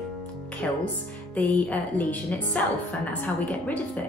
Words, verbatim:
kills the uh, lesion itself, and that's how we get rid of it.